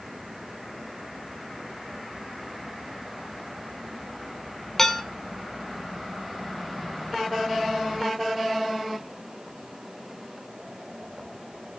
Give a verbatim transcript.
(no speech)